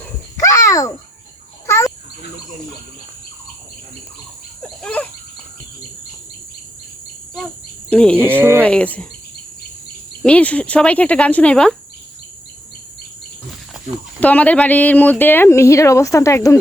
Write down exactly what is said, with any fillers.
Cow. Cow. Mihir শুরু হয়ে গেছে। মিহির সবাইকে একটা গান শোনাইবা। তো আমাদের বাড়ির মধ্যে মিহিরের অবস্থানটা একদম